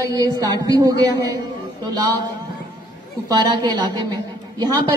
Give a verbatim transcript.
ये स्टार्ट भी हो गया है टोला कुपवारा के इलाके में। यहाँ पर